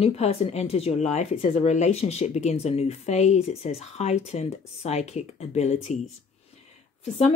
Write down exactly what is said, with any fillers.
New person enters your life. It says a relationship begins a new phase. It says heightened psychic abilities. For some